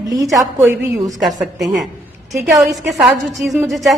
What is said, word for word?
Bleach आप कोई भी यूज कर सकते हैं, ठीक है। और इसके साथ जो चीज मुझे चाहिए